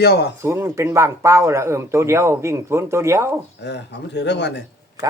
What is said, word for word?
เดียวอ่ะศูนย์มันเป็นบางเป้าละเอิมตัวเดียววิ่งศูนย์ตัวเดียวเออมันถือเรื่องวันเนี่ย